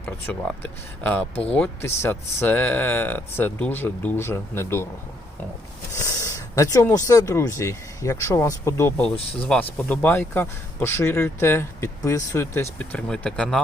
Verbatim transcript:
працювати. Погодьтеся, це, це дуже-дуже недорого. От. На цьому все, друзі. Якщо вам сподобалось, з вас подобайка, поширюйте, підписуйтесь, підтримуйте канал.